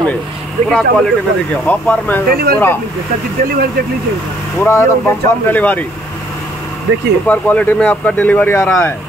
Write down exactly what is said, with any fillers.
पूरा क्वालिटी में देखिए, ऑफर में पूरा डिलीवरी देख लीजिए, पूरा एकदम बम्पर डिलीवरी देखिए, सुपर क्वालिटी में आपका डिलीवरी आ रहा है।